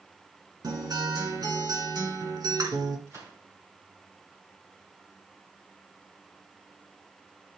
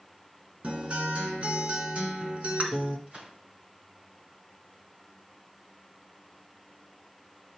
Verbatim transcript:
(no speech)